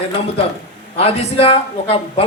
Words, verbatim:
నమ్ముతాను. ఆ దిశగా ఒక